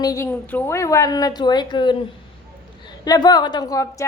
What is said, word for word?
นี่ยิ่งสวยวันนะสวยเกินและพ่อก็ต้องขอบใจ